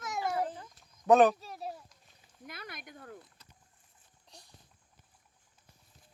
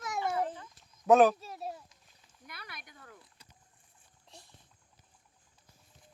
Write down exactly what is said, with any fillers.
বলো নাও না এটা ধরো